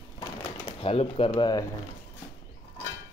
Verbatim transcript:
Help कर रहा है।